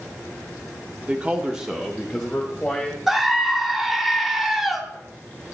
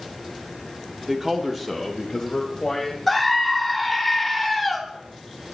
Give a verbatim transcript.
They called her so because of her quiet